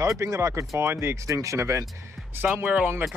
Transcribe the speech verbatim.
hoping that I could find the extinction event somewhere along the